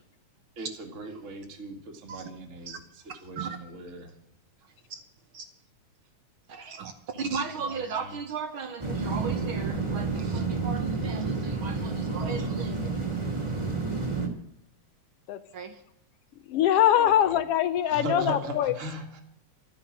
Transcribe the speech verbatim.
it's a great way to put somebody in a situation where you might as well get adopted into our family because you're always there, like you're going to be part of the family, so you might as well just go ahead and live. That's right. Yeah, I was like, I I know that point.